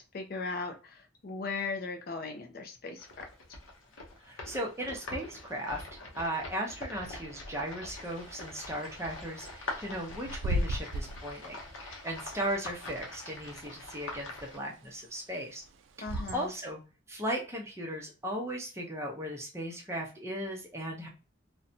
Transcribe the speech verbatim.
figure out where they're going in their spacecraft. So in a spacecraft, uh, astronauts use gyroscopes and star trackers to know which way the ship is pointing. And stars are fixed and easy to see against the blackness of space. Uh-huh. Also, flight computers always figure out where the spacecraft is and